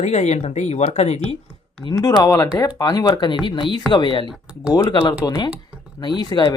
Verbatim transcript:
సరిగా ఏంటంటే ఈ వర్క్ అనేది నిండు రావాలంటే పానీ వర్క్ అనేది నైస్గా వేయాలి, గోల్డ్ కలర్తోనే నైస్గా